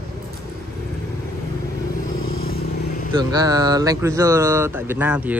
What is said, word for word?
Tưởng uh, Land Cruiser tại Việt Nam thì